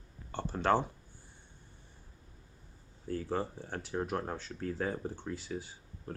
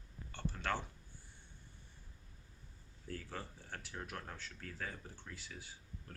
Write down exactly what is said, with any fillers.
up and down. There you go. The anterior joint now should be there with the creases, with